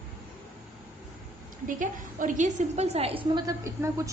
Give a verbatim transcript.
ठीक है। और ये सिंपल सा है, इसमें मतलब इतना कुछ